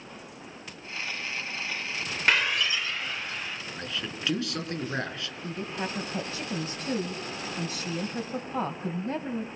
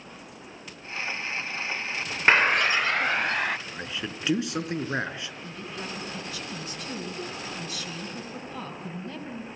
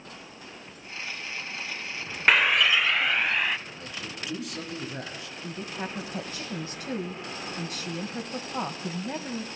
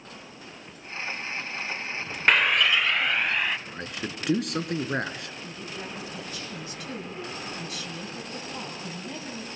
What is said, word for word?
I should do something rash. Edie Pepper pet chickens too, and she and her papa could never make